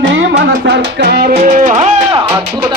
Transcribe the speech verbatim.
మన సర్కారు అద్భుత